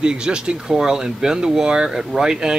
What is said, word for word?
the existing coil and bend the wire at right angles